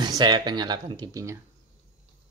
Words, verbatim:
Saya akan nyalakan T V-nya.